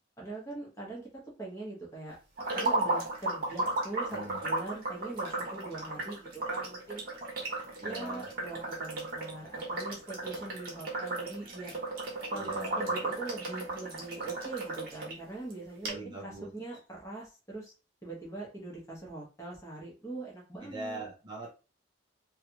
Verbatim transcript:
Padahal kan kadang kita tuh pengen gitu kayak kita udah kerja tuh satu bulan pengen ya satu dua hari gitu kan mungkin ya keluar bentar atau staycation di hotel jadi biar kualitas tidur itu lebih lebih oke gitu kan karena kan biasanya mungkin kasurnya keras terus tiba-tiba tidur di kasur hotel sehari, duh enak banget. Beda banget.